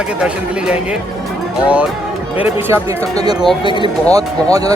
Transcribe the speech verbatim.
के दर्शन के लिए जाएंगे। और मेरे पीछे आप देख सकते हो कि रोपवे के लिए बहुत बहुत ज़्यादा